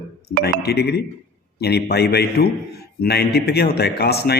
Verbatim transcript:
Ninety degree, यानी pi by two. Ninety पे क्या होता है, कास नाइन्टी